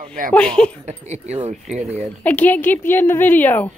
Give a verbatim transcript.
That ball. You little shithead. I can't keep you in the video.